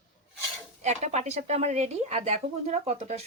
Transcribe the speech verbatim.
একটা পাটিসাপটা আমার রেডি। আর দেখো বন্ধুরা কতটা